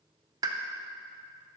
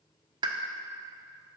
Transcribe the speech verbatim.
(no speech)